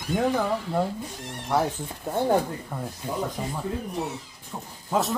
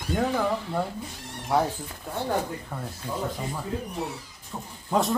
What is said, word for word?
Yok lan. Hayır siz. Hayır siz. Bak şunu.